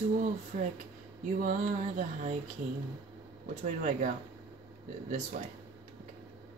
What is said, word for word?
Zulfric, you are the High King. Which way do I go? This way.